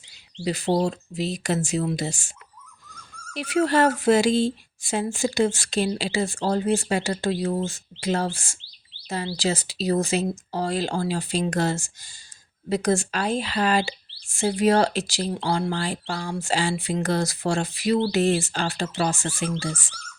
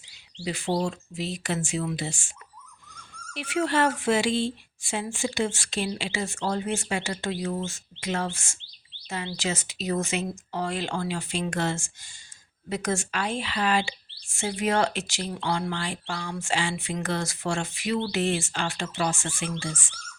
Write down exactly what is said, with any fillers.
before we consume this. If you have very sensitive skin, it is always better to use gloves than just using oil on your fingers, because I had severe itching on my palms and fingers for a few days after processing this.